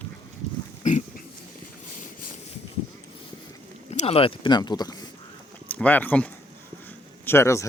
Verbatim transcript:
А давайте підемо тут верхом через